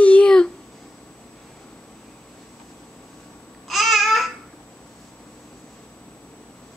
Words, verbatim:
You.